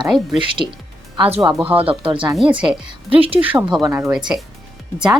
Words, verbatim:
বৃষ্টি। আজও আবহাওয়া দপ্তর জানিয়েছে বৃষ্টির সম্ভাবনা রয়েছে, যা